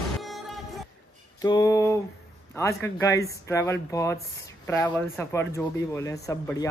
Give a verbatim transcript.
तो आज का गाइस ट्रैवल बहुत ट्रैवल सफ़र जो भी बोले सब बढ़िया